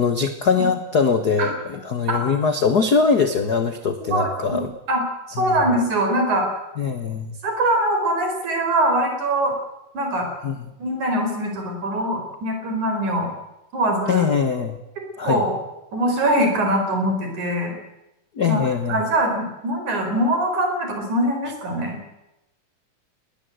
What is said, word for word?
あの、実家にあったので、あの、読みました。面白いですよね、あの人ってなんそう、か。あ、そうなんですよ。なんか、ねえ。桜のご熱声は割と、なんか、うん。みんなにおすすめというか、老若男女問わえず、え、結はい。構面白いかなと思ってて、えまあ、あ、じえ、ゃあ、なんだろう、桃の考えとかその辺ですかね。